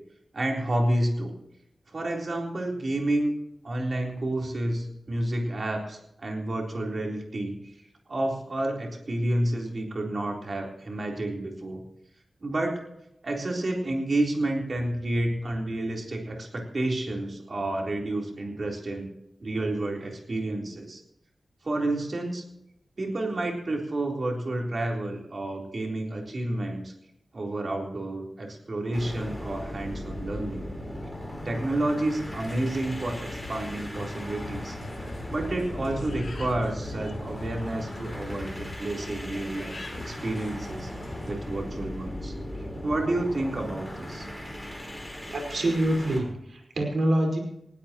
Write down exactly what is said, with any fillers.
and hobbies too. For example, gaming, online courses, music apps, and virtual reality offer experiences we could not have imagined before. But excessive engagement can create unrealistic expectations or reduce interest in real world experiences. For instance, people might prefer virtual travel or gaming achievements over outdoor exploration or hands on learning. Technology is amazing for expanding possibilities, but it also requires self awareness to avoid replacing real life experiences with virtual ones. What do you think about this? Absolutely. Technology